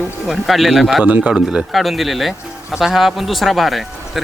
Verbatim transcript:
काढलेला आहे, उत्पादन काढून दिलंय काढून दिलेलं आहे. आता हा आपण दुसरा भार आहे. तर